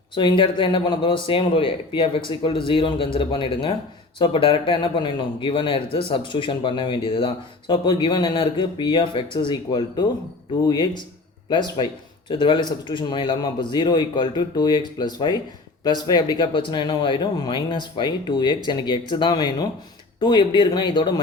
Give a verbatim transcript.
So இந்த இடத்துல என்ன பண்ண போகிறோம், same rule P of X equal to ஜீரோன்னு கன்சிடர் பண்ணிவிடுங்க. ஸோ அப்போ டேரெக்டாக என்ன பண்ணிடணும், கிவனை எடுத்து சப்ஸ்டியூஷன் பண்ண வேண்டியது தான். ஸோ அப்போ கிவன் என்ன இருக்குது, P of X is equal to two X plus five. So இது வேலையை சப்ஸ்டியூஷன் பண்ணிடலாமா, அப்போ zero equal to two X plus five plus five அப்படிக்கா போச்சுன்னா என்ன ஆகிடும், மைனஸ் ஃபைவ் டூ எக்ஸ். எனக்கு எக்ஸ் தான் வேணும், டூ எப்படி இருக்குன்னா இதோட